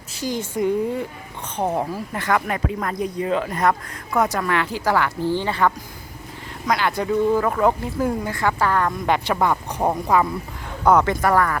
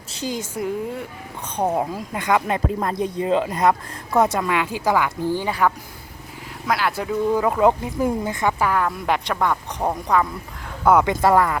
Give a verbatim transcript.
ที่ซื้อของนะครับในปริมาณเยอะๆนะครับก็จะมาที่ตลาดนี้นะครับมันอาจจะดูรกๆนิดนึงนะครับตามแบบฉบับของความเอ่อเป็นตลาด